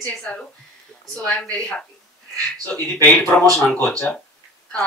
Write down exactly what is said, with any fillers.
చేశారు. So I'm very happy. So ఇది paid promotion అనుకోవచ్చా?